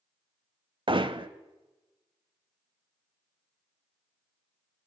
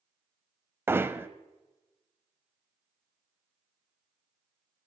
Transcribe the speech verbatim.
(no speech)